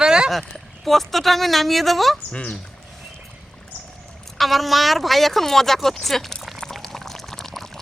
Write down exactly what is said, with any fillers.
এবারে পোস্তটা আমি নামিয়ে দেবো। আমার মা আর ভাই এখন মজা করছে।